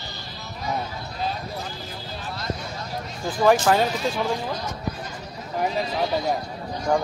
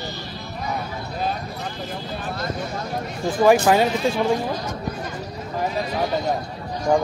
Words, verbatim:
तो उसको भाई फाइनल कितने छोड़ देंगे वो? फाइनल सात हज़ार।